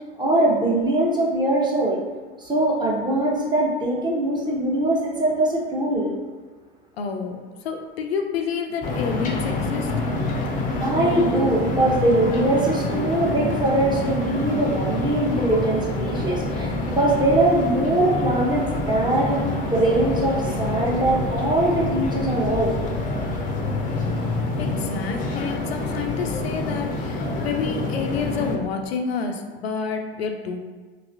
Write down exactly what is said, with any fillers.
or billions of years old, so advanced that they can use the universe itself as a tool. Oh, so do you believe that aliens exist? I do, because the universe is too big for us to be the only intelligent species. Because there are more planets than grains of sand and all the creatures on Earth. Exactly, and some scientists say that maybe aliens are watching us, but we're too